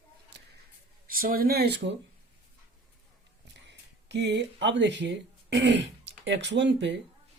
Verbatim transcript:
समझना है इसको कि अब देखिए एक्स वन पे